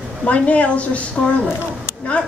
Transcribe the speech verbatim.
My nails are scarlet. Not